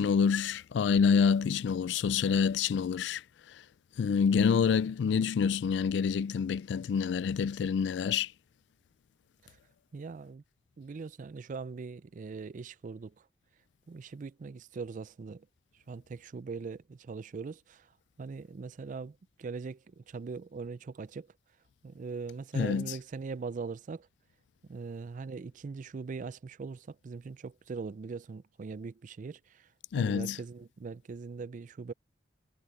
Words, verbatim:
olur, aile hayatı için olur, sosyal hayat için olur. Ee, genel olarak ne düşünüyorsun? Yani gelecekten beklentin neler, hedeflerin neler? Ya biliyorsun yani şu an bir e, iş kurduk. Bu işi büyütmek istiyoruz aslında. Şu an tek şubeyle çalışıyoruz. Hani mesela gelecek tabii önü çok açık. E, mesela Evet. önümüzdeki seneye baz alırsak e, hani ikinci şubeyi açmış olursak bizim için çok güzel olur. Biliyorsun Konya büyük bir şehir. Hani Evet. merkezin merkezinde bir şube